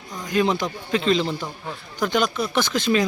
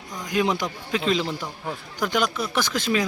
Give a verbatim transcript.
हे म्हणतात पीक विलं म्हणतात तर त्याला क कसं कशी मेहनत